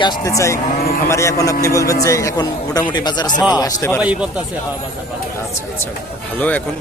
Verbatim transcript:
আসতে চাই কোনো খামারি এখন আপনি বলবেন যে এখন মোটামুটি বাজার আছে, আসতে পারে? সবাই বলতাছে হ্যাঁ বাজার ভালো। আচ্ছা আচ্ছা ভালো এখন